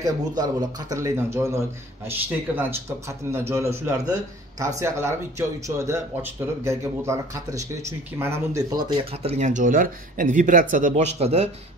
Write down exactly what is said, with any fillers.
bulutlar bo'lib qatirlaydigan joylar, shtekerdan chiqib qatirilgan joylar shularni tavsiya qilarim ikki oy uch oyda ochib turib gayka bulutlarni qatirish kerak, chunki mana bunday plataga qatirilgan joylar endi vibratsiyada boshqada